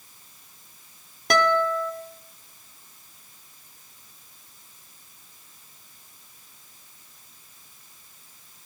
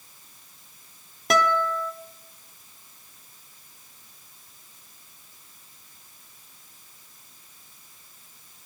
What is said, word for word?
(no speech)